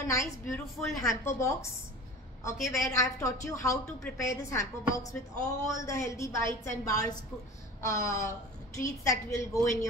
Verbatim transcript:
A nice beautiful hamper box, okay, where I've taught you how to prepare this hamper box with all the healthy bites and bars uh, treats that will go in your